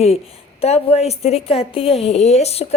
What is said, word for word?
तब वह स्त्री कहती है, हे